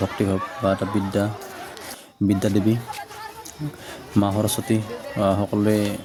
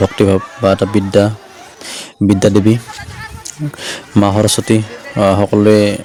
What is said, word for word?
ভক্তিভাৱ বা এটা বিদ্যা বিদ্যা দেৱী মা সৰস্বতী সকলোৱে